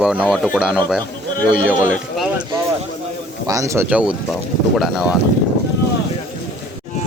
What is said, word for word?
ભાવ નવો ટુકડાનો ભાઈ જોઈ લો ક્વોલિટી પાંચસો ચૌદ ભાવ ટુકડા નવાનો